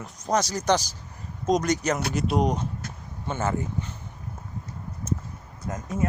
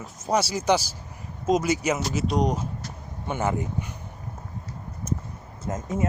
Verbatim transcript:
fasilitas publik yang begitu menarik. Dan ini